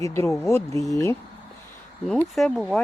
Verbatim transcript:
відро води. Ну, це буває.